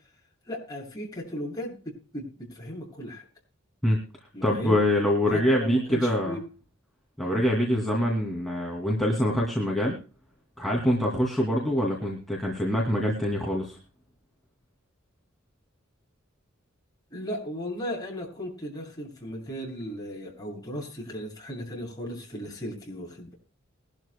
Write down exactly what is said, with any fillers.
لا، في كتالوجات بت بت بتفهمك كل حاجة. مم. طب يعني لو حتى رجع لو ما بيك كانتش كده، كل. لو رجع بيك الزمن آه، وانت لسه ما دخلتش المجال، هل كنت هتخشه برضه ولا كنت كان في دماغك مجال تاني خالص؟ لا والله، انا كنت داخل في مجال، او دراستي كانت في حاجة تانية خالص، في اللاسلكي، واخد بالك.